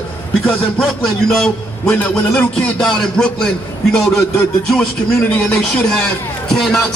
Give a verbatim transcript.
Because in Brooklyn, you know, when the, when a little kid died in Brooklyn, you know, the, the, the Jewish community, and they should have, came out